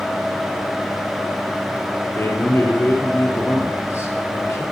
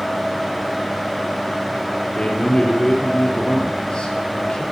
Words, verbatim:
E non mi ripeto,